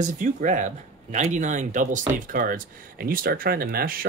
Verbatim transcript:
Because if you grab ninety-nine double-sleeved cards and you start trying to mass shuffle